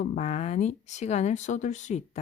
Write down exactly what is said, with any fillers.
많이 시간을 쏟을 수 있다.